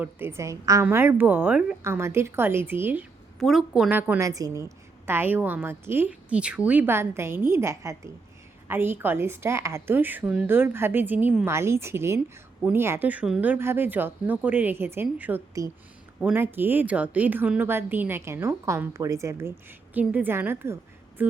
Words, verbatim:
করতে চাই। আমার বর আমাদের কলেজের পুরো কোনা কোনা চেনে, তাই ও আমাকে কিছুই বাদ দেয়নি দেখাতে। আর এই কলেজটা এত সুন্দরভাবে যিনি মালি ছিলেন উনি এত সুন্দরভাবে যত্ন করে রেখেছেন, সত্যি ওনাকে যতই ধন্যবাদ দিই না কেন কম পড়ে যাবে। কিন্তু জানো তো